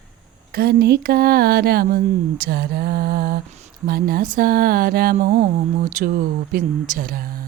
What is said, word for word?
కనికారముంచరా మనసారమోము చూపించరా.